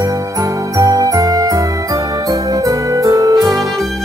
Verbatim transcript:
(no speech)